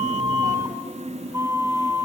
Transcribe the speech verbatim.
(no speech)